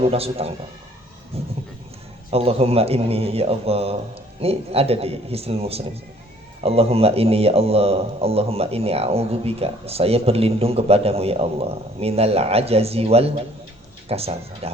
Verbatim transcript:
lunas utang, Pak. Allahumma inni ya Allah. Ini ada di Hisnul Muslim. Allahumma inni ya Allah, Allahumma inni a'udzubika, saya berlindung kepadamu ya Allah, minal ajazi wal kasal.